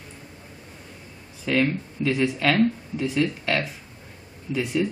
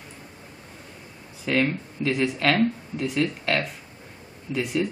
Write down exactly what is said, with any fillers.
Same, this is M, this is F, this is